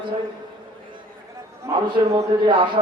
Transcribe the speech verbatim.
মানুষের মধ্যে যে আশা